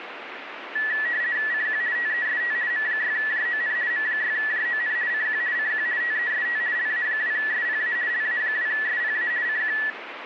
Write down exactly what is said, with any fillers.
(no speech)